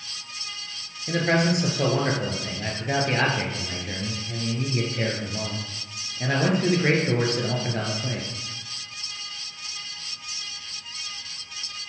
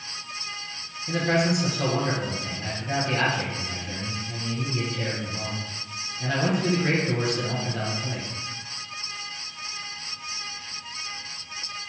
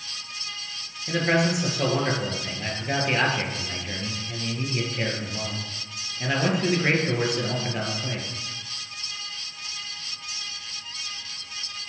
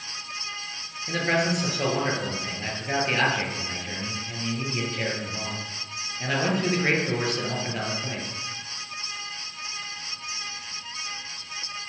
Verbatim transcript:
In the presence of so wonderful a thing, I forgot the object of my journey and the immediate care of me home, and I went through the great doors that opened on the place.